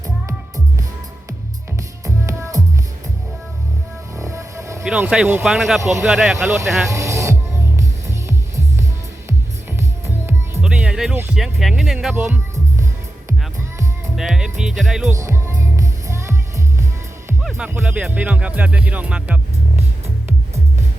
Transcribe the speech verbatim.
พี่น้องใส่หูฟังนะครับผมเพื่อได้อัตรสนะฮะตัวนี้อยากได้ลูกเสียงแข็งนิดนึงครับผมครับแต่ เอ็ม พี จะได้ลูกมักคนละแบบพี่น้องครับแล้วแต่พี่น้องมักครับ